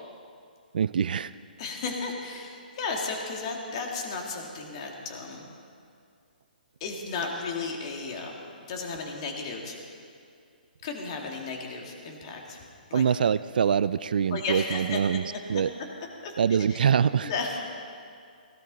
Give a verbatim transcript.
Thank you. Yeah, so 'cause that that's not something that, um, is not really a, uh doesn't have any negative couldn't have any negative impact, like Unless I, like, fell out of the tree well, and yeah. broke my bones, but that doesn't count. No.